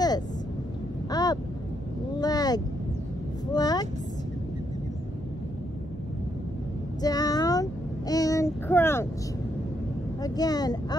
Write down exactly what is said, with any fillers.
this. Up, leg, flex, down, and crunch. Again, up.